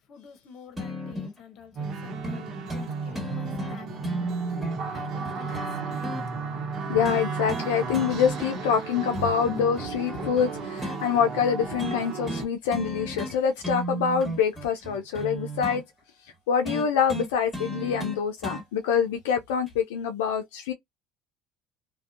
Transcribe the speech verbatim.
Food is more than taste and also Yeah, exactly. I think we just keep talking about those street foods and what are the different kinds of sweets and delicious. So let's talk about breakfast also. Like besides, what do you love besides idli and dosa? Because we kept on speaking about street.